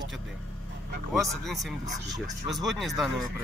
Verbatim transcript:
один. У вас один сімдесят шість. Ви згодні з даними?